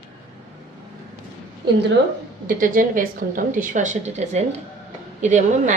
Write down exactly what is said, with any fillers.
ఇందులో డిటర్జెంట్ వేసుకుంటాం, dish washer detergent. ఇదేమో